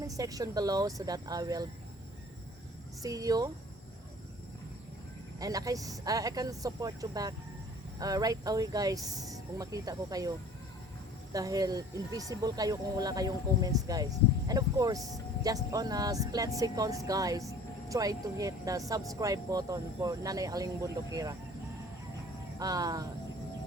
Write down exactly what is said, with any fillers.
section below so that I will see you and I, I can support you back uh, right away guys kung makita ko kayo, dahil invisible kayo kung wala kayong comments guys. And of course, just on a split seconds guys, try to hit the subscribe button for Nanay Aling Bundokera. uh,